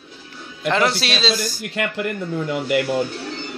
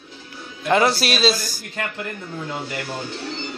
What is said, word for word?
I don't see this. It, you can't put in the moon on day mode.